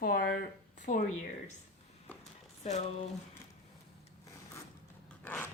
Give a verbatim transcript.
for four years. So